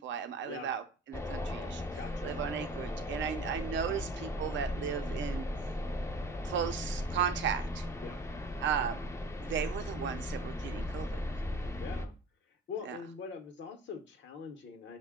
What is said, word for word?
I am I live Yeah. out in the country-ish, live Gotcha. on acreage, and I I notice people that live in close contact, Yeah. um, they were the ones that were getting COVID. Yeah. Well, Yeah. and what, uh, was also challenging, I